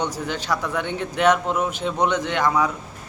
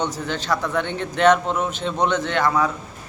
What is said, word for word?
বলছে যে সাত হাজার রিঙ্গিত দেওয়ার পরেও সে বলে যে আমার